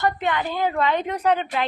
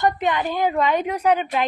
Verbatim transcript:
बहुत प्यारे हैं, रॉयल ब्लू सारे ब्राइट